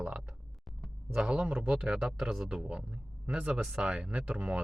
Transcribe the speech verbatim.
Загалом роботою адаптера задоволений. Не зависає, не тормозить.